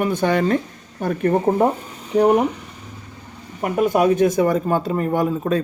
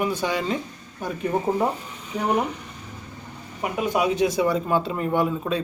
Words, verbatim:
మందు సాయాన్ని వారికి ఇవ్వకుండా కేవలం పంటలు సాగు చేసే వారికి మాత్రమే ఇవ్వాలని కూడా